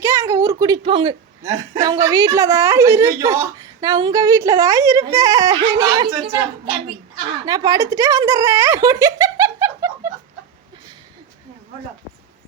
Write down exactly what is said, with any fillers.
அங்கே ஊர் கூட்டிகிட்டு போங்க. நான் உங்கள் வீட்டில் தான் இருப்பேன். நான் உங்கள் வீட்டில் தான் இருப்பேன். நான் படுத்துட்டே வந்துடுறேன்.